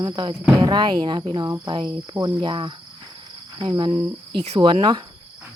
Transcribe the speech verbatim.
ต่อจะไปไร่นะพี่น้องไปพ่นยาให้มันอีกสวนเนาะ